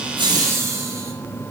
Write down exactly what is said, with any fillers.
(no speech)